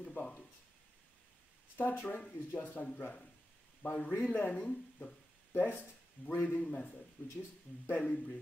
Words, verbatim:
Think about it. Stuttering is just like driving. By relearning the best breathing method, which is belly breathing.